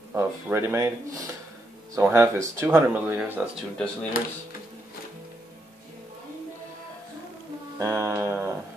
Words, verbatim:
of ready-made. So half is two hundred milliliters, that's two deciliters. Uh,